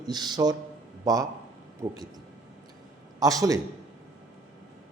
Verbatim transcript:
ঈশ্বর বা প্রকৃতি। আসলে